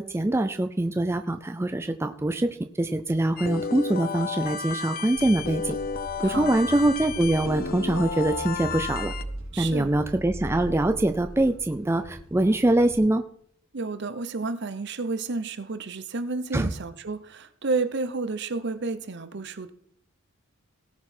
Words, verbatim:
简短书评、作家访谈或者是导读视频，这些资料会用通俗的方式来介绍关键的背景。补充完之后再读原文，通常会觉得亲切不少了。那你有没有特别想要了解的背景的文学类型呢？有的，我喜欢反映社会现实或者是先锋性的小说，对背后的社会背景啊不熟